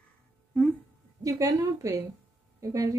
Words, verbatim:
Hmm? You can open. You can